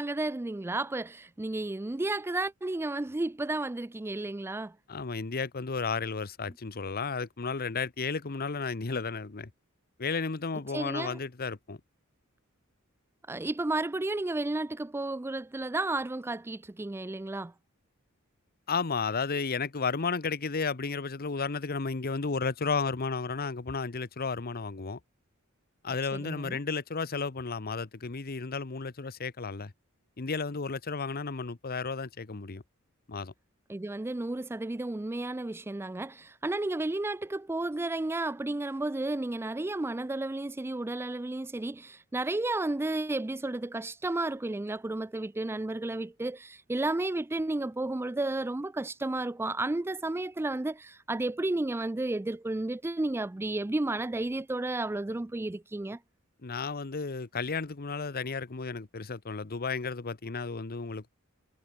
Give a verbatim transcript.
அங்க தான் இருந்தீங்களா? அப்ப நீங்க இந்தியாவுக்கு தான் நீங்க வந்து இப்ப தான் வந்திருக்கீங்க இல்லைங்களா? ஆமா. இந்தியாவுக்கு வந்து ஒரு ஆறு, ஏழு வருஷம் ஆச்சுன்னு சொல்லலாம். அதுக்கு முன்னால இரண்டாயிரத்து ஏழுக்கு முன்னால நான் இந்தியால தானே இருந்தேன். வேலை நிமித்தமா போவேனா சரிங்க. வந்துட்டு தான் இருப்போம். அ இப்ப மறுபடியும் நீங்க வெளிநாட்டுக்கு போகுறதுல தான் ஆர்வம் காட்டிட்டு இருக்கீங்க இல்லைங்களா? ஆமா. அதாவது எனக்கு வருமானம் கிடைக்குது அப்படிங்கிற பட்சத்தில உதாரணத்துக்கு நம்ம இங்க வந்து ரூ. ஒரு லட்சம் வருமானம் வாங்குறோம்னா, அங்க போனா ரூ. ஐந்து லட்சம் வருமானம் வாங்குவோம். அதுல வந்து நம்ம சரிங்க. ரூ. ரெண்டு லட்சம் செலவு பண்ணலாம் மாதத்துக்கு. மீதி இருந்தாலும் ரூ. மூன்று லட்சம் சேர்க்கலாம்ல. இந்தியால வந்து ரூ. ஒரு லட்சம் வாங்குனா நம்ம ரூ. முப்பதாயிரம் தான் சேர்க்க முடியும் மாதம். இது வந்து நூறு சதவீதம் உண்மையான விஷயம் தாங்க. ஆனா நீங்க வெளிநாட்டுக்கு போகுறீங்க அப்படிங்கிறம்போது, நீங்க நெறைய மனதளவிலயும் சரி, உடல் அளவிலயும் சரி, நெறைய வந்து எப்படி சொல்றது? கஷ்டமா இருக்கும் இல்லைங்களா? குடும்பத்த விட்டு, நண்பர்கள விட்டு, எல்லாமே விட்டு நீங்க போகும்பொழுது ரொம்ப கஷ்டமா இருக்கும். அந்த சமயத்துல வந்து அத எப்படி நீங்க வந்து எதிர்கொண்டுட்டு, நீங்க அப்படி எப்படி மன தைரியத்தோட அவ்வளோ தூரம் போய் இருக்கீங்க? நான் வந்து கல்யாணத்துக்கு முன்னால தனியா இருக்கும்போது எனக்கு பெருசா தோணல. துபாய்ங்கிறது பார்த்தீங்கன்னா, அது வந்து உங்களுக்கு